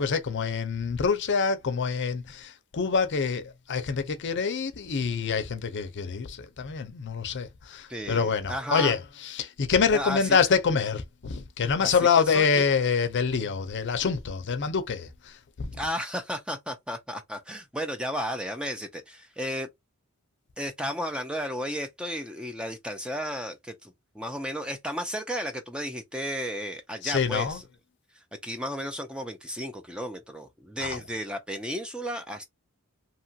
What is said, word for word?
pues hay como en Rusia, como en Cuba, que hay gente que quiere ir y hay gente que quiere irse también, no lo sé. Sí. Pero bueno, ajá. Oye, ¿y qué me recomiendas así de comer? Que no me has hablado de, del lío, del asunto, del manduque. Ah, bueno, ya va, déjame decirte. Eh, estábamos hablando de Aruba y esto, y, y la distancia que tú, más o menos, está más cerca de la que tú me dijiste eh, allá, sí, pues. ¿No? Aquí más o menos son como veinticinco kilómetros, desde ah. la península hasta